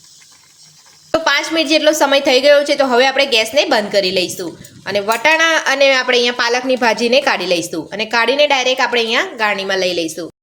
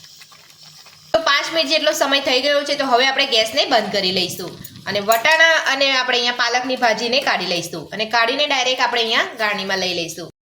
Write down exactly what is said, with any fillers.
તો પાંચ મિનિટ જેટલો સમય થઈ ગયો છે, તો હવે આપણે ગેસને બંધ કરી લઈશું અને વટાણા અને આપણે અહીંયા પાલકની ભાજીને કાઢી લઈશું અને કાઢીને ડાયરેક્ટ આપણે અહીંયા ગાળણીમાં લઈ લઈશું.